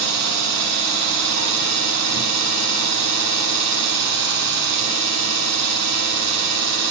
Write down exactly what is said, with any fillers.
(no speech)